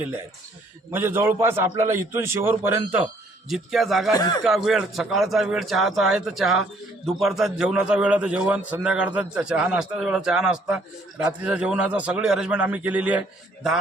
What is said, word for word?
म्हणजे जवळपास आपल्याला इथून शिहोरपर्यंत जितक्या जागा जितका वेळ, सकाळचा वेळ चहाचा आहे तर चहा, दुपारचा जेवणाचा वेळ तर जेवण, संध्याकाळचा चहा नाश्ता वेळ चहा नाश्ता, रात्रीच्या जेवणाचा सगळी अरेंजमेंट आम्ही केलेली आहे. दहा